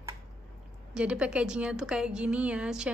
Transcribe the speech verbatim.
Jadi packagingnya tuh kayak gini ya.